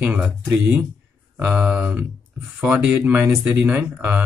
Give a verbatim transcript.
ஓகேங்களா three forty eight minus thirty nine